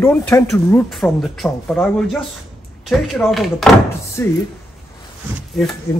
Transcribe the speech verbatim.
Don't tend to root from the trunk, but I will just take it out of the pot to see if in